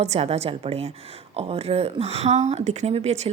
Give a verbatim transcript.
बहुत ज़्यादा चल पड़े हैं और हाँ दिखने में भी अच्छे